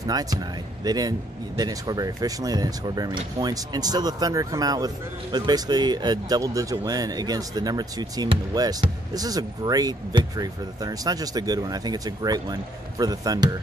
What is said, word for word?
Night tonight, they didn't they didn't score very efficiently. They didn't score very many points, and still the Thunder come out with with basically a double-digit win against the number two team in the West. This is a great victory for the Thunder. It's not just a good one. I think it's a great one for the Thunder.